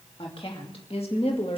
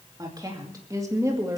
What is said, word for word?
A cat is nibbler.